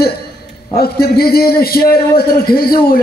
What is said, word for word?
اكتب جديد الشعر واترك هزوله.